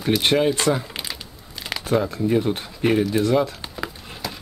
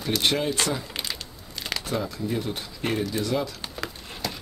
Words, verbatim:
Отличается. Так, где тут перед, где зад?